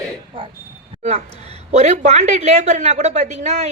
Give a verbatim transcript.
ஒரு பாண்டட் லேபர்னா கூட பார்த்தீங்கன்னா